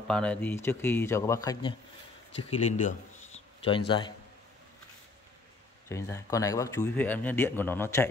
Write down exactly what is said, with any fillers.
Vào này đi trước khi cho các bác khách nhé, trước khi lên đường cho anh dai, cho anh dai. Con này các bác chú ý với em nhé, điện của nó nó chạy